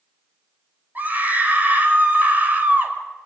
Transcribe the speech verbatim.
(no speech)